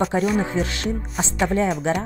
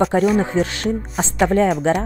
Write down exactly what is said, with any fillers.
покоренных вершин, оставляя в горах